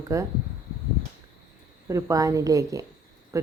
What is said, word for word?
നമുക്ക് ഒരു പാനിലേക്ക് ഒരു